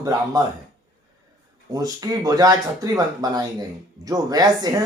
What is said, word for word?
ब्राह्मण है, उसकी भुजाएं छत्री बन, बनाई गई। जो वैश्य है